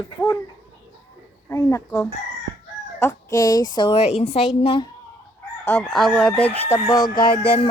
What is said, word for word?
Phone. Ay nako. Okay, so we're inside na of our vegetable garden.